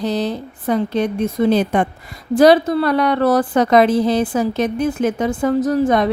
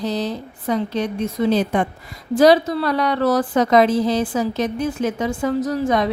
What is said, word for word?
हे संकेत दिसून येतात. जर तुम्हाला रोज सकाळी हे संकेत दिसले तर समजून जावे